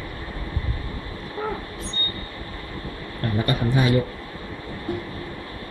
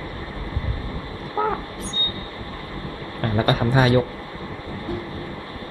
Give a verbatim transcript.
แล้วก็ทำท่ายก